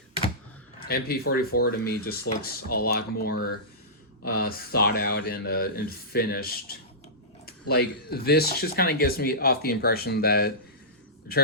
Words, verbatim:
M P forty-four to me just looks a lot more uh, thought out and, uh, and finished. Like, this just kind of gives me off the impression that